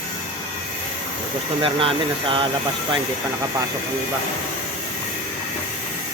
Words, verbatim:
Yung customer namin nasa labas pa, hindi pa nakapasok ang iba.